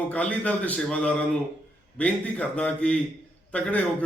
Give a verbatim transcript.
ਅਕਾਲੀ ਦਲ ਦੇ ਸੇਵਾਦਾਰਾਂ ਨੂੰ ਬੇਨਤੀ ਕਰਦਾ ਕਿ ਤਕੜੇ ਹੋ ਕੇ